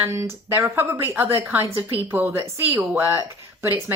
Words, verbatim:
And there are probably other kinds of people that see your work, but it's